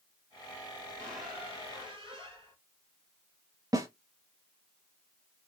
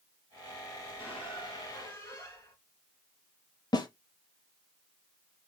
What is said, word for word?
(no speech)